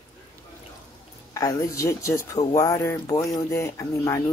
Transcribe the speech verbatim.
I legit just put water, boiled it. I mean, my noodles.